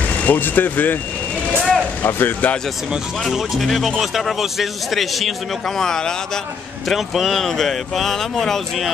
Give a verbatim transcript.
Road T V. A verdade acima de Agora tudo. Agora no Road T V eu vou mostrar pra vocês os trechinhos do meu camarada trampando, velho. Na moralzinha.